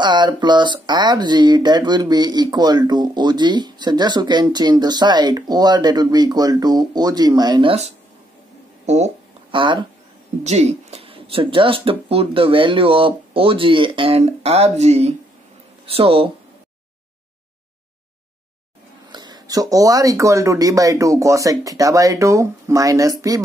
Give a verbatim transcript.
R plus R G, that will be equal to O G. So just you can change the side. O R that will be equal to O G minus O R G. So just put the value of O G and R G. So, so O R equal to D by two cosec theta by two minus P